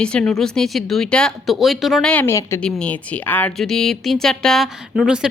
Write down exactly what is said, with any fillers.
Instant noodles নিয়েছি দুইটা, তো ওই তুলনায় আমি একটা ডিম নিয়েছি। আর যদি তিন চারটা নুডলসের